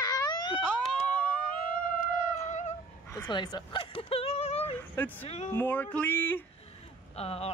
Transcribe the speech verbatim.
Oh! That's what I saw. It's Morkly. Uh,